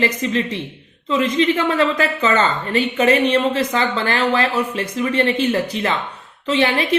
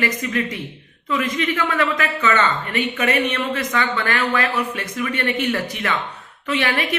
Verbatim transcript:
Flexibility, तो rigidity का मतलब होता है कड़ा, यानी कि कड़े नियमों के साथ बनाया हुआ है, और फ्लेक्सिबिलिटी यानी कि लचीला। तो यानी कि